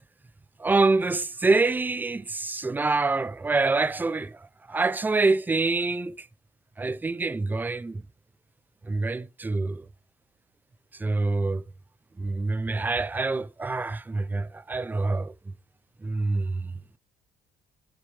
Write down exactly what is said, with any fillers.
On the states now, well, actually, actually, I think, I think I'm going, I'm going to to, mm, I, I, ah, oh my god, I don't know how. Mm.